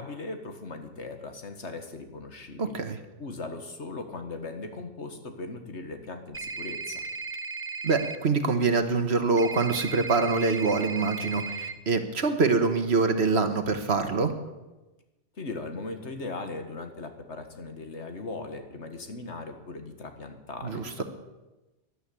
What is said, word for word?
Profuma di terra senza resti riconoscibili. Ok. Usalo solo quando è ben decomposto per nutrire le piante in sicurezza. Beh, quindi conviene aggiungerlo quando si preparano le aiuole, immagino. E c'è un periodo migliore dell'anno per farlo? Ti dirò, il momento ideale è durante la preparazione delle aiuole, prima di seminare oppure di trapiantare. Giusto.